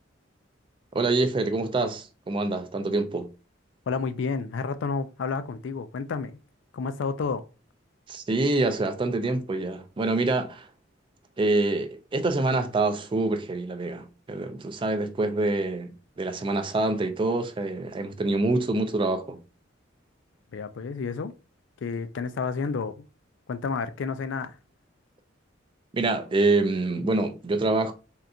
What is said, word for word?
Hola Jeffer, ¿cómo estás? ¿Cómo andas? Tanto tiempo. Hola, muy bien. Hace rato no hablaba contigo. Cuéntame, ¿cómo ha estado todo? Sí, hace bastante tiempo ya. Bueno, mira, eh, esta semana ha estado súper heavy la pega. Eh, Tú sabes, después de, de la Semana Santa y todo, o sea, eh, hemos tenido mucho, mucho trabajo. Vea, pues, ¿y eso? ¿Qué, qué han estado haciendo? Cuéntame a ver que no sé nada. Mira, eh, bueno, yo trabajo.